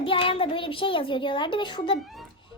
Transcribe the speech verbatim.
Bir ayağımda böyle bir şey yazıyor diyorlardı ve şurada